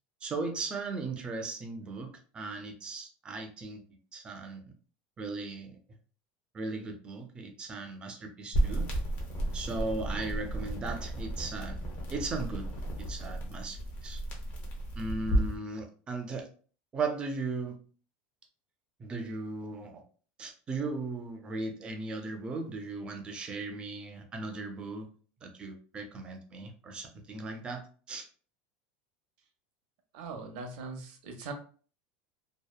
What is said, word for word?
So it's an interesting book, and it's I think it's an really really good book. It's a masterpiece too. So I recommend that. It's a it's a good book. It's a masterpiece. Mm, and uh, what do you do you do you read any other book? Do you want to share me another book that you recommend me or something like that? Oh, that sounds. It sounds